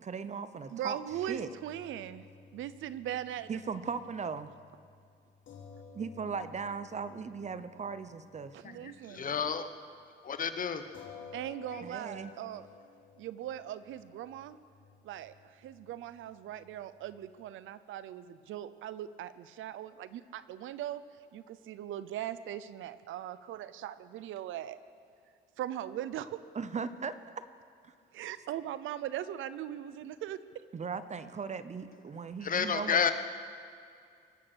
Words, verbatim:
Cause they know I'm finna Bro, talk who shit. Is Twin? Biston Bennett. He from Pompano. He from like down south. He be having the parties and stuff. Listen. Yeah. What they do? Ain't gonna lie. Uh, your boy, uh, his grandma, like his grandma house right there on Ugly Corner, and I thought it was a joke. I looked at the shower, like you out the window, you could see the little gas station that uh, Kodak shot the video at from her window. Oh my mama, that's when I knew we was in the hood. But I think Kodak be when he. It ain't no gas.